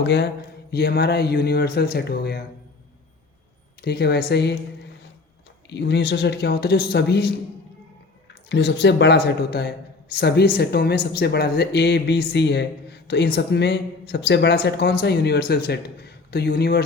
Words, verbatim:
हो गया, ये हमारा यूनिवर्सल सेट हो गया। ठीक है, वैसे ही यूनिवर्सल सेट क्या होता है, जो सभी जो सबसे बड़ा सेट होता है, सभी सेटों में सबसे बड़ा, जैसे ए बी सी है तो इन सब में सबसे बड़ा सेट कौन सा, यूनिवर्सल सेट। तो यूनिवर्सल